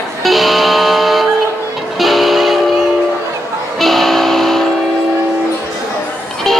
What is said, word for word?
(no speech)